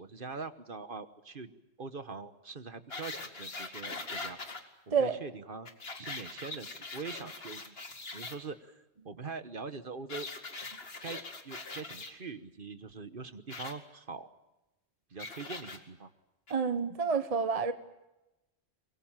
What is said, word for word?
我在加拿大护照的话，我去欧洲好像甚至还不需要签证，有些国家我不太确定，好像是免签的。我也想去，只是说是我不太了解这欧洲该有该怎么去，以及就是有什么地方好，比较推荐的一些地方。嗯，这么说吧。